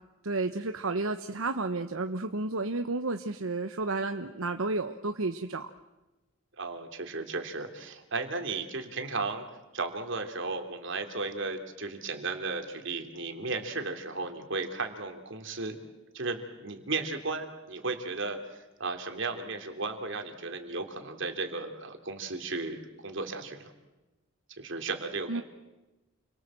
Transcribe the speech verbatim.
对，就是考虑到其他方面，就而不是工作。因为工作其实说白了哪儿都有，都可以去找。哦，确实确实。哎，那你就是平常找工作的时候，我们来做一个就是简单的举例。你面试的时候，你会看重公司，就是你面试官，你会觉得啊、什么样的面试官会让你觉得你有可能在这个呃公司去工作下去呢？就是选择这个嗯。工。